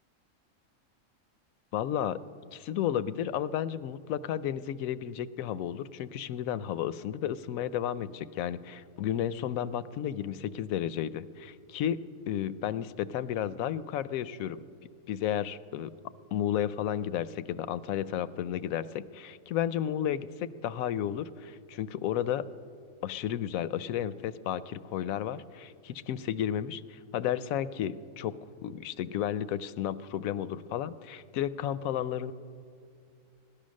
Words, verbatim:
Valla ikisi de olabilir ama bence mutlaka denize girebilecek bir hava olur. Çünkü şimdiden hava ısındı ve ısınmaya devam edecek. Yani bugün en son ben baktığımda yirmi sekiz dereceydi. Ki e, ben nispeten biraz daha yukarıda yaşıyorum. Biz eğer e, Muğla'ya falan gidersek ya da Antalya taraflarına gidersek ki bence Muğla'ya gitsek daha iyi olur. Çünkü orada aşırı güzel, aşırı enfes bakir koylar var. Hiç kimse girmemiş. Ha dersen ki çok işte güvenlik açısından problem olur falan. Direkt kamp alanların